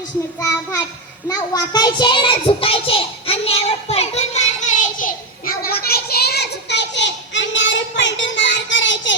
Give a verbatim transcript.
कृष्णचा घाट ना वाकायचे ना झुकायचे अन्यायावर पलटून मार करायचे ना वाकायचे ना झुकायचे अन्यायावर पलटून मार करायचे